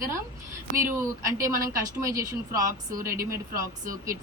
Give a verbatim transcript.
మీరు అంటే మనం customization frocks, readymade frocks, kids